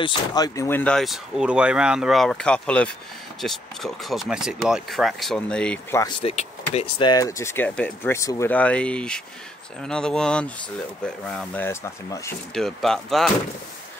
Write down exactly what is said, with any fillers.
Opening windows all the way around. There are a couple of just sort of cosmetic like cracks on the plastic bits there that just get a bit brittle with age. So another one, just a little bit around there. There's nothing much you can do about that.